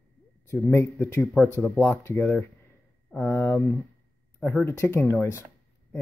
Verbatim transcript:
to mate the two parts of the block together, um, I heard a ticking noise.